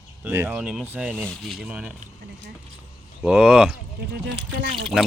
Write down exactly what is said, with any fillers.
เอานี่มาใส่นี่พี่จะมาเนี่ยโอ้น้